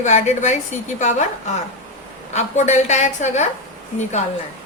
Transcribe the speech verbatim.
Divided by सी की power are. आपको delta x अगर निकालना है